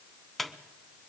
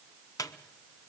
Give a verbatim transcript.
(no speech)